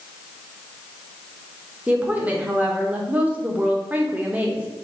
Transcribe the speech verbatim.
The appointment, however, left most of the world frankly amazed.